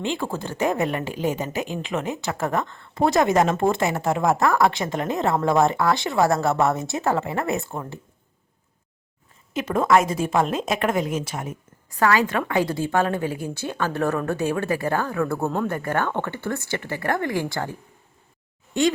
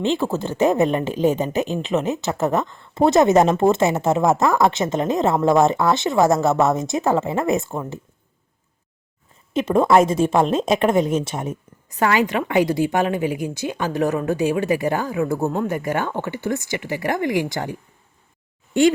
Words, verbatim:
మీకు కుదిరితే వెళ్ళండి, లేదంటే ఇంట్లోనే చక్కగా పూజా విధానం పూర్తయిన తర్వాత అక్షంతలని రాములవారి ఆశీర్వాదంగా భావించి తలపైన వేసుకోండి. ఇప్పుడు ఐదు దీపాలని ఎక్కడ వెలిగించాలి? సాయంత్రం ఐదు దీపాలను వెలిగించి అందులో రెండు దేవుడి దగ్గర, రెండు గుమ్మం దగ్గర, ఒకటి తులసి చెట్టు దగ్గర వెలిగించాలి.